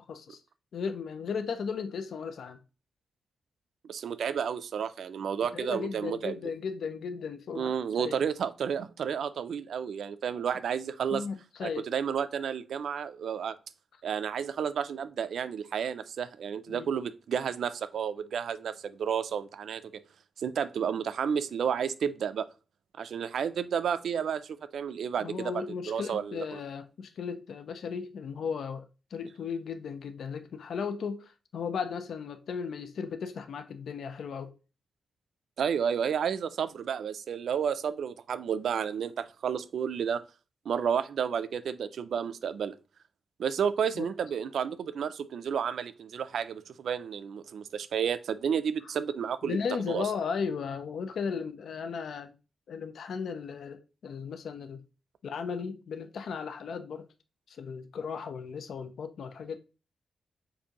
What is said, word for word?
متخصص، غير من غير التلاتة دول أنت لسه ولا ساعة. بس متعبة أوي الصراحة، يعني الموضوع كده متعبة متعب جدا متعب جدا جدا جدا فوق ما امم تتخيل. وطريقتها طريقة طريقها طويل قوي، يعني فاهم الواحد عايز يخلص. فوق ما أنا كنت تتخيل. دايما وقت أنا الجامعة آه، أنا عايز أخلص بقى عشان أبدأ يعني الحياة نفسها، يعني أنت ده مم. كله بتجهز نفسك اه بتجهز نفسك دراسة وامتحانات وكده، بس أنت بتبقى متحمس اللي هو عايز تبدأ بقى عشان الحياة تبدأ بقى فيها بقى تشوف هتعمل إيه بعد كده هو بعد الدراسة مشكلة ولا ده كله. آه، مشكلة بشري إن هو طريق طويل جدا جدا، لكن حلاوته إن هو بعد مثلا ما بتعمل ماجستير بتفتح معاك الدنيا حلوة أوي. ايوه ايوه هي عايزه صبر بقى، بس اللي هو صبر وتحمل بقى على ان انت تخلص كل ده مره واحده وبعد كده تبدا تشوف بقى مستقبلك. بس هو كويس ان انت ب... انتوا عندكم بتمارسوا بتنزلوا عملي بتنزلوا حاجه بتشوفوا باين الم- في المستشفيات، فالدنيا دي بتثبت معاكم اللي بننزل بتاخدوه اصلا. اه ايوه، وغير كده الام- انا الامتحان ال- ال- مثلا ال- العملي بنمتحن على حالات برضه في الجراحة والنساء والبطن والحاجات دي.